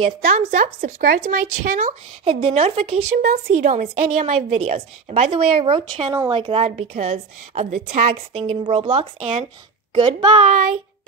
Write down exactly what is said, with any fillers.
A thumbs up, subscribe to my channel, hit the notification bell so you don't miss any of my videos. And by the way, I wrote channel like that because of the tags thing in Roblox, and goodbye!